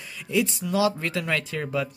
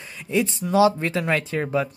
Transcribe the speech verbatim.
It's not written right here, but